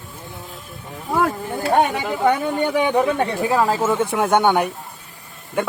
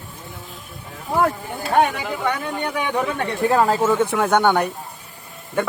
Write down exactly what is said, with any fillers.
হ্যাঁ নাকি নিয়ে যায় ধরবেন নাকি ঠিকানা নাই কোনো কিছু নাই জানা নাই